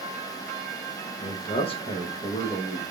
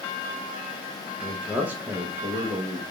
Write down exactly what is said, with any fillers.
It does kind of cover the